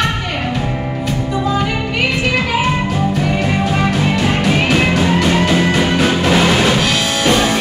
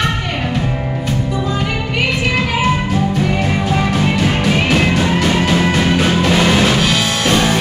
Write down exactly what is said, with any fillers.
(no speech)